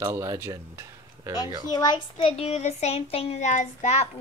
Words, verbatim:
The legend. There and we go. He likes to do the same things as that